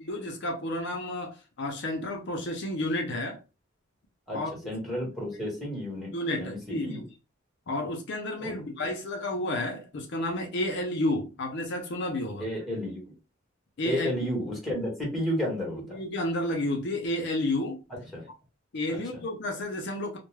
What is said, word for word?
जिसका पूरा नाम सेंट्रल प्रोसेसिंग यूनिट है। अच्छा, सेंट्रल प्रोसेसिंग यूनिट यूनिट और उसके अंदर में एक डिवाइस लगा हुआ है, उसका नाम है ए एल यू। आपने शायद सुना भी होगा A L U. A L U उसके अंदर सीपीयू के अंदर होता है, के अंदर लगी होती है ए एल यू। अच्छा, ए एल यू तो कैसे, जैसे हम लोग